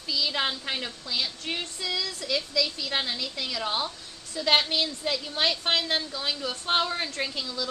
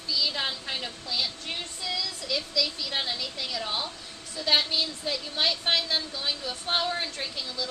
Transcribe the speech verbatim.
feed on kind of plant juices, if they feed on anything at all. So that means that you might find them going to a flower and drinking a little